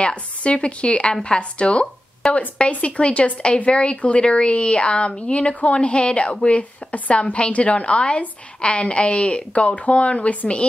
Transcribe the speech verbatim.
Yeah, super cute and pastel. So it's basically just a very glittery um, unicorn head with some painted on eyes and a gold horn with some ears.